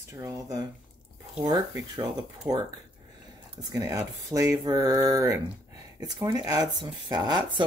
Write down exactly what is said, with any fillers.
Stir all the pork, make sure all the pork is going to add flavor, and it's going to add some fat. So